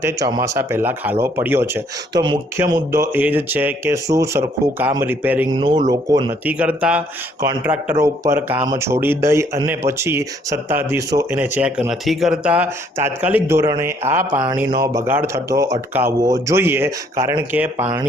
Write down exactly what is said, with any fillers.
તે ચોમાસા પહેલાં ખાલો પડ્યો છે। તો મુખ્ય મુદ્દો એ જ છે કે શું સરખું કામ રિપેરિંગનું લોકો નથી કરતા, કોન્ટ્રાક્ટરો ઉપર કામ છોડી દઈ અને પછી સત્તાધીશો એને ચેક નથી કરતા। તાત્કાલિક ધોરણે આ પાણીનો બગાડ થતો અટકાવવો જોઈએ, કારણ કે પાણી